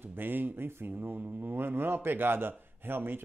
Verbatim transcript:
bem, enfim, não, não, não é uma pegada realmente